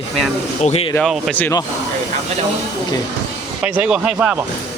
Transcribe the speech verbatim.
แมนโอเคเดี๋ยวไปซื้อเนาะโอเคไปใส่ก่อนให้ฟ้าบ่